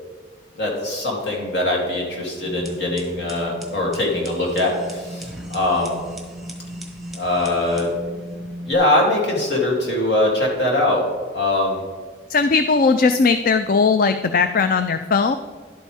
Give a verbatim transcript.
that's something that I'd be interested in getting uh, or taking a look at. Um, uh, yeah, I may consider to uh, check that out. Um, Some people will just make their goal like the background on their phone.